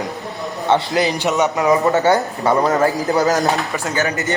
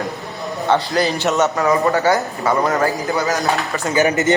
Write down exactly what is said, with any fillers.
আসলে ইনশাল্লাহ আপনার অল্প টাকায় ভালো মানের বাইক নিতে পারবেন, আমি হান্ড্রেড পার্সেন্ট গ্যারান্টি দিয়ে